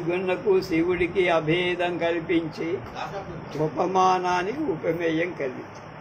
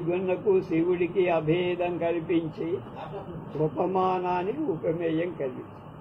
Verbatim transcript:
గున్నకు శివుడికి అభేదం కల్పించి ఉపమానానికి ఉపమేయం కలిగించి